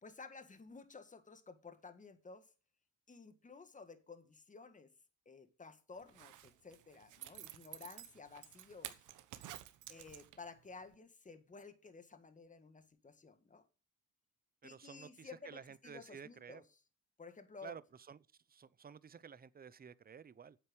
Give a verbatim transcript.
pues hablas de muchos otros comportamientos, incluso de condiciones, eh, trastornos, etcétera, ¿no? Ignorancia, vacío, eh, para que alguien se vuelque de esa manera en una situación, ¿no? Pero son Y y noticias siempre que han la gente existido esos decide creer. mitos. Por Claro, ejemplo pero son son son noticias que la gente decide creer igual.